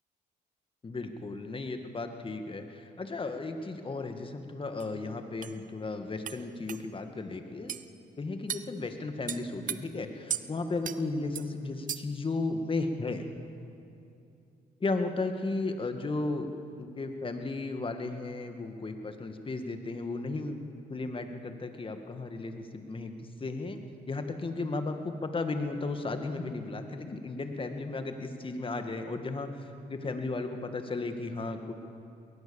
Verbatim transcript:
बिल्कुल, नहीं ये तो बात ठीक है। अच्छा एक चीज़ और है जैसे हम थोड़ा अ, यहाँ पे हम थोड़ा वेस्टर्न चीज़ों की बात कर लेंगे। कहें कि जैसे वेस्टर्न फैमिलीज़ होती है, ठीक है? वहाँ पे अगर कोई रिलेशनशिप जैसी चीज़ों में है, क्या होता है कि अ, जो उनके फैमिली वाले हैं वो उनको एक पर्सनल स्पेस देते हैं, वो नहीं उनके लिए मैटर करता कि आप कहाँ रिलेशनशिप में हैं, किससे हैं, यहाँ तक कि उनके माँ-बाप को पता भी नहीं होता, वो शादी में भी नहीं बुलाते हैं। लेकिन इंडियन फैमिली में अगर इस चीज़ में आ जाएँ और जहाँ उनके फैमिली वालों को पता चले कि हाँ,